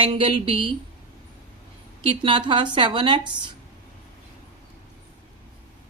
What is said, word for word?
angle B कितना था seven x